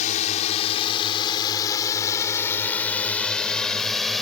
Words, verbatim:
(no speech)